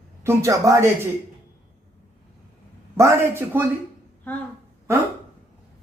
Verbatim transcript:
तुमच्या भाड्याचे भाड्याची खोली हा